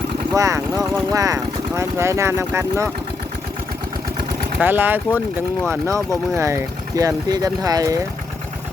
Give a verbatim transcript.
ว่างเนาะว่างๆมาไว้นานนำกันเนาะหลายๆคนจังม่วนเนาะบ่เมื่อยเปลี่ยนที่กันไทย